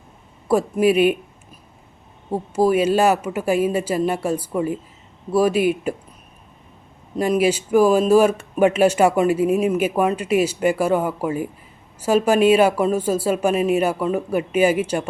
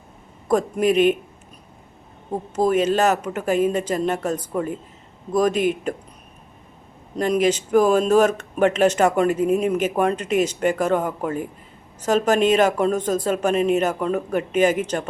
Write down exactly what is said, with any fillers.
ಕೊತ್ತಂಬರಿ, ಉಪ್ಪು ಎಲ್ಲ ಹಾಕ್ಬಿಟ್ಟು ಕೈಯಿಂದ ಚೆನ್ನಾಗಿ ಕಲಿಸ್ಕೊಳ್ಳಿ. ಗೋಧಿ ಹಿಟ್ಟು ನನಗೆ ಎಷ್ಟು ಒಂದೂವರೆ ಬಟ್ಲಷ್ಟು ಹಾಕ್ಕೊಂಡಿದ್ದೀನಿ. ನಿಮಗೆ ಕ್ವಾಂಟಿಟಿ ಎಷ್ಟು ಬೇಕಾದ್ರೂ ಹಾಕ್ಕೊಳ್ಳಿ. ಸ್ವಲ್ಪ ನೀರು ಹಾಕ್ಕೊಂಡು ಸ್ವಲ್ಪ ಸ್ವಲ್ಪನೇ ನೀರು ಹಾಕ್ಕೊಂಡು ಗಟ್ಟಿಯಾಗಿ ಚಪಾತಿ